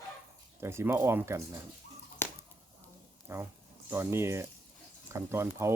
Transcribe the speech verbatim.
จังสิมาอ้อมกันนะครับเอาตอนนี้ขั้นตอนเผา